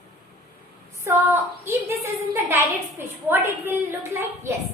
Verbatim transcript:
So if this is in the direct speech, what it will look like? Yes,